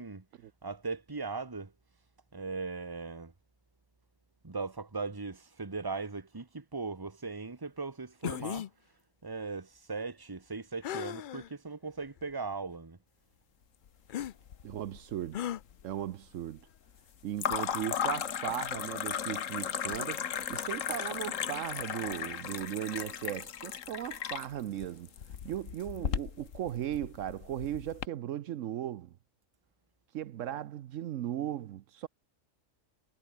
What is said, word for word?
até piada é, das faculdades federais aqui, que, pô, você entra pra você se formar é, sete, seis, sete anos porque você não consegue pegar aula, né? É um absurdo, é um absurdo. E enquanto isso, a farra, né, desse último escândalo, e sem falar na farra do, do, do I N S S, que é só uma farra mesmo. E, o, e o, o, o Correio, cara, o Correio já quebrou de novo. Quebrado de novo. Só